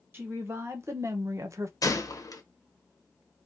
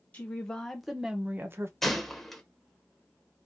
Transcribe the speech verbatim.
She revived the memory of her